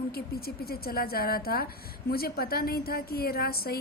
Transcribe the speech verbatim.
उनके पीछे पीछे चला जा रहा था। मुझे पता नहीं था कि ये राह सही